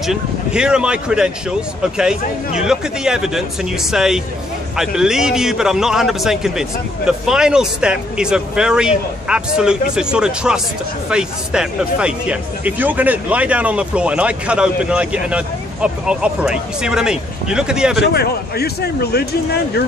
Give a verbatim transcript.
Here are my credentials, okay? You look at the evidence and you say, I believe you, but I'm not one hundred percent convinced. The final step is a very absolute, it's a sort of trust, faith step of faith, yeah. If you're gonna lie down on the floor and I cut open and I get and I op op operate, you see what I mean? You look at the evidence. So wait, hold on. Are you saying religion then? You're